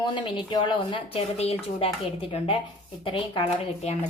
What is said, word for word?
മൂന്ന് മിനിറ്റോളം ഒന്ന് ചെറുതീയിൽ ചൂടാക്കി എടുത്തിട്ടുണ്ട്. ഇത്രയും കളർ കിട്ടിയാൽ മതി.